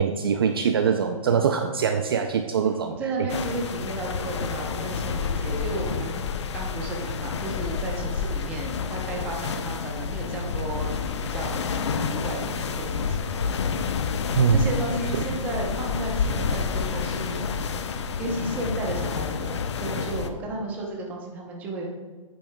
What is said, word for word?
有机会去的这种，真的是很乡下去做这种。真的，那个就是体会到说的劳动生活，就我们当辐射里嘛，就是在城市里面大概发生发生没有这样多比较奇怪的这些东西，现在放在现在都是，尤其现在的小孩子，就跟他们说这个东西，他们就会